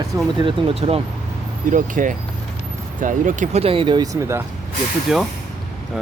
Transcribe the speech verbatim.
말씀 한번 드렸던 것처럼 이렇게 자 이렇게 포장이 되어 있습니다. 예쁘죠?